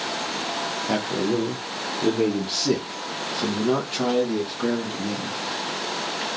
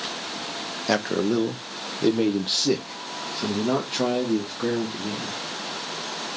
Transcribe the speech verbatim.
After a little, it made him sick. So do not try the experiment again.